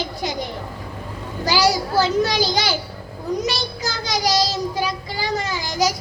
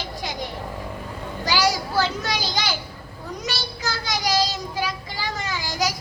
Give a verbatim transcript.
பொன்மொழிகள் உண்மைக்காக